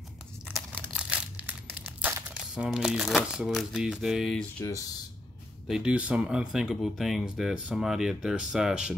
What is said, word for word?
Some of these wrestlers these days just, they do some unthinkable things that somebody at their side should